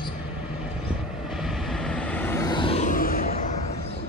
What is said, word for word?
(no speech)